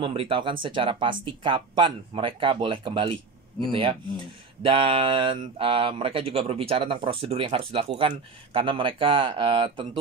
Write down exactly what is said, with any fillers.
memberitahukan secara pasti kapan mereka boleh kembali, gitu ya. Hmm, hmm. Dan uh, mereka juga berbicara tentang prosedur yang harus dilakukan karena mereka uh, tentu